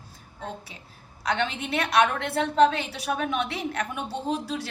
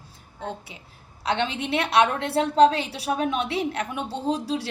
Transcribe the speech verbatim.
ওকে, আগামী দিনে আরও রেজাল্ট পাবে। এই তো সবে ন দিন, এখনও বহুত দূর